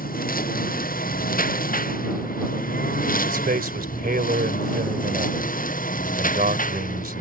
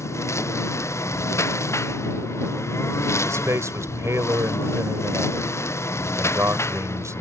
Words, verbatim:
His face was paler and thinner than ever, and dark rings